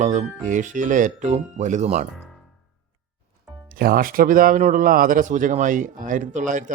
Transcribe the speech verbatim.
ഏഷ്യയിലെ ഏറ്റവും വലുതുമാണ്. രാഷ്ട്രപിതാവിനോടുള്ള ആദരസൂചകമായി ആയിരത്തി തൊള്ളായിരത്തി